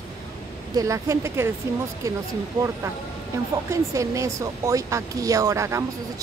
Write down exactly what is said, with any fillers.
de la gente que decimos que nos importa. Enfóquense en eso hoy, aquí y ahora. Hagamos ese